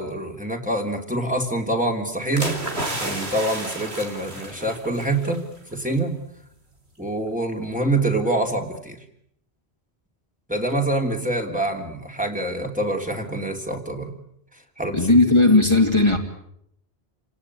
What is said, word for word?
هناك اه انك تروح اصلا طبعا مستحيل، عشان طبعا سرقة المشاة في كل حتة في سينا، ومهمة الرجوع اصعب بكتير. فده مثلا مثال بقى عن حاجة يعتبر، عشان احنا كنا لسه يعتبر حرب اديني سينا. طيب مثال تاني.